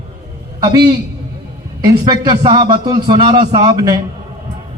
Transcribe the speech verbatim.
अभी इंस्पेक्टर साहब अतुल सोनारा साहब ने